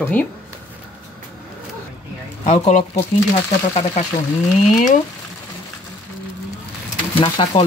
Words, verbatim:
Cachorrinho. Aí eu coloco um pouquinho de ração pra cada cachorrinho. Na sacola.